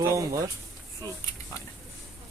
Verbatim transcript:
Soğan var. Su. Aynen.